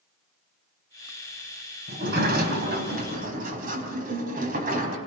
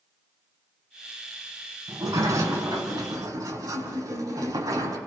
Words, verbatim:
(no speech)